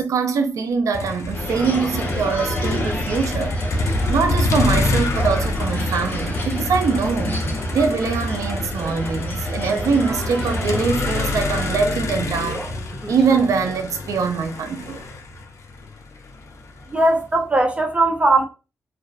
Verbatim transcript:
The constant feeling that I'm failing to secure a stable future, not just for myself but also for my family. Because I know they rely on me in small ways, and every mistake or delay feels like I'm letting them down, even when it's beyond my control. Yes, the pressure from fam-